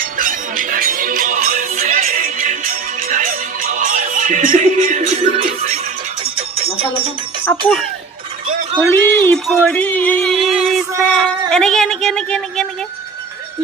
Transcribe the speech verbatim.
আপু হলি পড়ি এনেকে এনেকে এনেকে এনেকে এনেকে